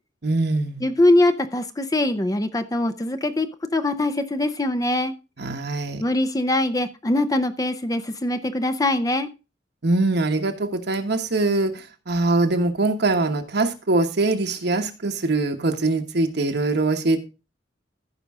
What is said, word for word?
うん。自分に合ったタスク整理のやり方を続けていくことが大切ですよね。はい。無理しないであなたのペースで進めてくださいね。うん、ありがとうございます。ああ、でも今回はあのタスクを整理しやすくするコツについていろいろ教え